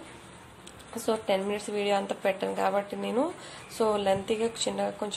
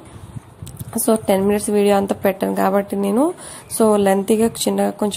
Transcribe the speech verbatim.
so ten minutes video అంతా పెట్టాను కాబట్టి నేను సో లెంతీగా చిన్నగా కొంచెం